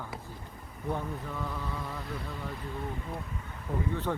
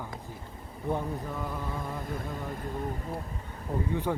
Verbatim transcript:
구암사를 해가지고 어, 유선